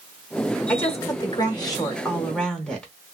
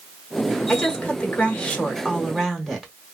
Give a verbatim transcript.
I just cut the grass short all around it.